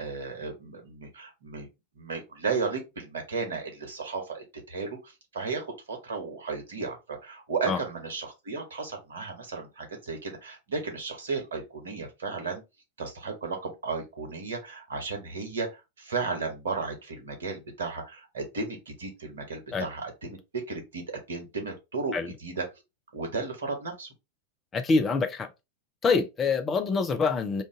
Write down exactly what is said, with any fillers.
آآ م م م لا يليق بالمكانة اللي الصحافة ادّتها له، فهياخد فترة وهيضيع. ف آه. وأكم من الشخصيات حصل معاها مثلًا حاجات زي كده، لكن الشخصية الأيقونية فعلًا تستحق لقب أيقونية عشان هي فعلًا برعت في المجال بتاعها، قدّمت جديد في المجال أيوه. بتاعها، قدّمت فكر جديد، قدّمت طرق حلو. جديدة، وده اللي فرض نفسه. أكيد عندك حق. طيب آآ بغض النظر بقى عن